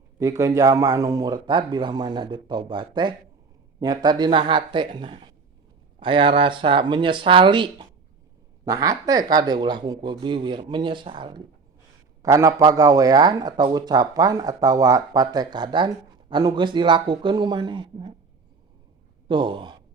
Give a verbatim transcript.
Pikeun jalma anu murtad bilah mana deuk tobat teh nyata dina hatena aya rasa menyesali. Nah hate kade ulah hungkul bibir menyesali karena pagawean atau ucapan atau patekadan anu geus dilakukeun ku manehna. Tuh